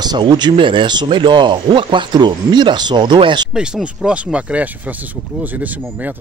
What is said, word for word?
Saúde merece o melhor. Rua quatro, Mirassol do Oeste. Bem, estamos próximos à creche Francisco Cruz e nesse momento